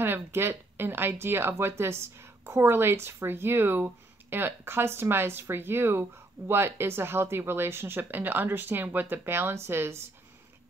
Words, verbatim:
kind of get an idea of what this correlates for you, uh, customized for you, what is a healthy relationship, and to understand what the balance is